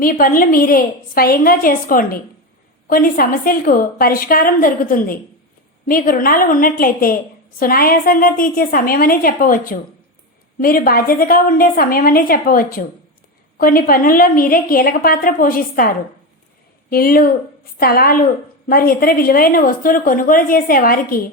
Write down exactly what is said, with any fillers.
మీ పనులు మీరే స్వయంగా చేసుకోండి. కొన్ని సమస్యలకు పరిష్కారం దొరుకుతుంది. మీకు రుణాలు ఉన్నట్లయితే సునాయాసంగా తీర్చే సమయమనే చెప్పవచ్చు. మీరు బాధ్యతగా ఉండే సమయమనే చెప్పవచ్చు. కొన్ని పనుల్లో మీరే కీలక పాత్ర పోషిస్తారు. ఇళ్ళు, స్థలాలు మరియు ఇతర విలువైన వస్తువులు కొనుగోలు చేసే వారికి